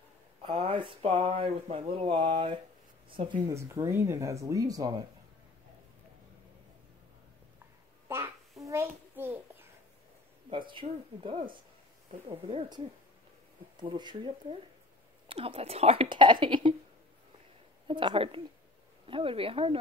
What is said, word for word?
I spy with my little eye something that's green and has leaves on it. That's right there. That's true, it does. But over there too. The little tree up there. Oh, that's hard, Daddy. That's a hard. That would be a hard one.